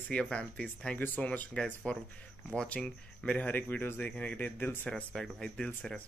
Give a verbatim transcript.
C a वैम्पीज। Thank you so much guys for watching. मेरे हर एक videos देखने के लिए दिल से रेस्पेक्ट भाई, दिल से रेस्पेक्ट।